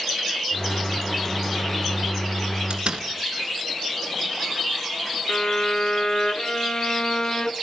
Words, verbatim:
(no speech)